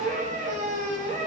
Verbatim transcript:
(no speech)